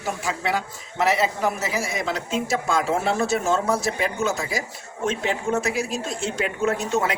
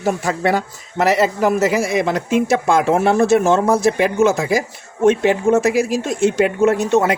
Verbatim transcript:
একদম থাকবে না, মানে একদম দেখেন মানে তিনটা পার্ট, অন্যান্য যে নর্মাল যে প্যাডগুলো থাকে ওই প্যাডগুলো থেকে কিন্তু এই প্যাডগুলো কিন্তু অনেক